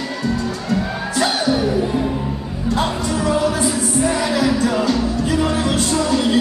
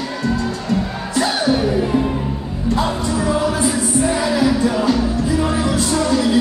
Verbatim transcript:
After all this is said and done, you're not even showing me.